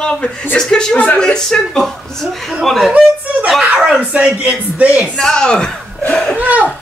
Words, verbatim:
It's because you have weird symbols on it. What's the like, arrow saying it's this? No.